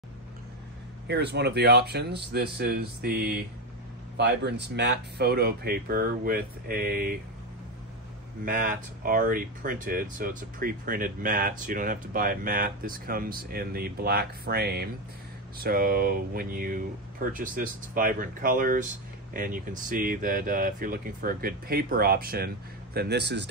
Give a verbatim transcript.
Here's one of the options. This is the Vibrance matte photo paper with a matte already printed, so it's a pre-printed matte, so you don't have to buy a matte. This comes in the black frame, so when you purchase this, it's vibrant colors, and you can see that uh, if you're looking for a good paper option, then this is